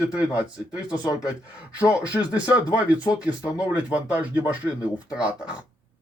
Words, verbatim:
тринадцять триста сорок п'ять, що шістдесят два відсотки становлять вантажні машини у втратах.